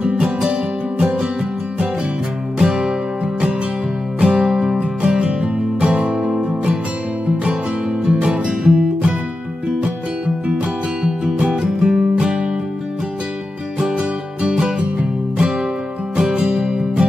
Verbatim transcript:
(no speech)